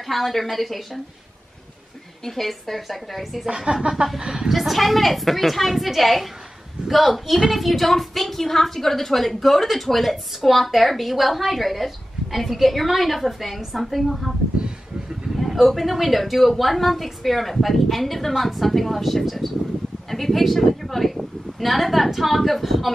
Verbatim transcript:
calendar meditation, in case their secretary sees it. Just ten minutes, three times a day. Go. Even if you don't think you have to go to the toilet, go to the toilet, squat there, be well hydrated. And if you get your mind off of things, something will happen. Okay? Open the window. Do a one-month experiment. By the end of the month, something will have shifted. And be patient with your body. None of that talk of, oh